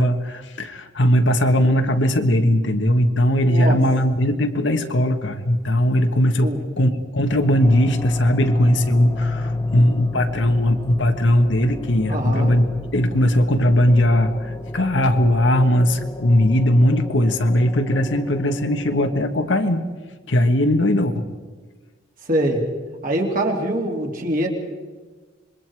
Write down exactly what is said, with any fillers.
A mãe passava a mão na cabeça dele, entendeu? Então ele já era malandro Nossa. desde o tempo da escola, cara. Então ele começou Hum. como contrabandista, sabe? Ele conheceu um, um patrão, um, um patrão dele que era Aham. contrabandista. Ele começou a contrabandear carro, armas, comida, um monte de coisa, sabe? Aí foi crescendo, foi crescendo e chegou até a cocaína. Que aí ele endoidou. Sei. Aí o cara viu o dinheiro.